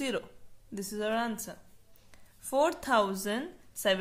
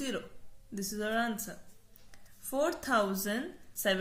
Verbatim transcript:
zero. This is our answer. four thousand